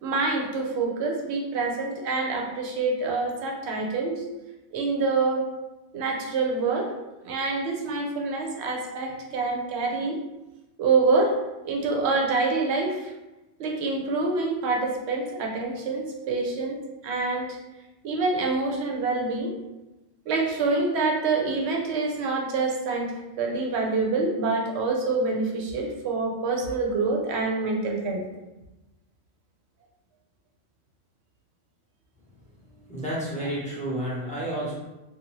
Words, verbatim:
mind to focus, be present, and appreciate uh, subtitles in the natural world. And this mindfulness aspect can carry over into our daily life, like improving participants' attentions, patience, and even emotional well-being, like showing that the event is not just scientifically valuable but also beneficial for personal growth and mental health. That's very true, and I also